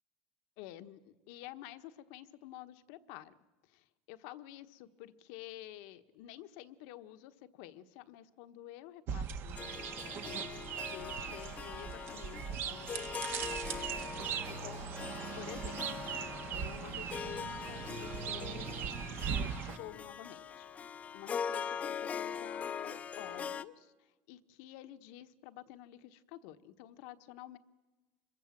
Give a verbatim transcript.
É, n e é mais a sequência do modo de preparo. Eu falo isso porque nem sempre eu uso a sequência, mas quando eu repasso isso, eu escrevo exatamente como que vai ser a sequência. Então, por exemplo, uma receita de, eh, bolo novamente, uma receita que utiliza ovos e que ele diz para bater no liquidificador. Então, tradicionalmente